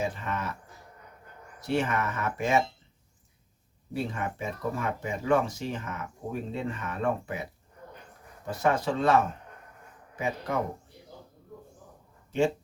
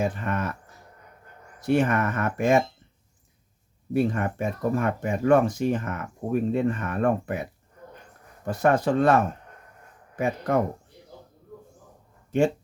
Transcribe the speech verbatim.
แปดห้าสี่ห้าห้าแปดวิ่งห้าแปดกลมห้าแปดล่องสี่ห้าผู้วิ่งเด่นหาล่องแปดประชาชนเล่าแปดเก้าเจ็ด